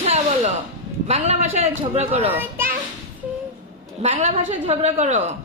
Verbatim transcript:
হ্যাঁ বলো, বাংলা ভাষায় ঝগড়া করো, বাংলা ভাষায় ঝগড়া করো।